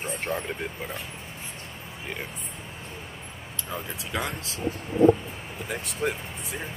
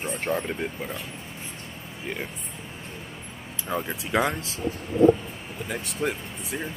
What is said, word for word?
I'll drive it a bit, but um, yeah. I'll get to you guys in the next clip. It's here.